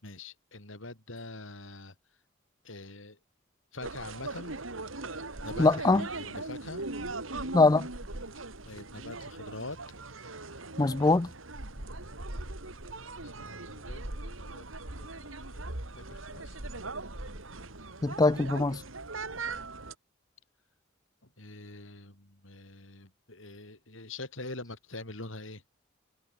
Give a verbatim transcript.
ماشي. النبات ده آه، فاكهة عامة؟ نبات لأ. خارجي لفاكهة؟ لا لا. طيب نبات لخضروات؟ مظبوط. بيتاكل في مصر. آم، آه، آه، شكلها ايه لما بتتعمل؟ لونها ايه؟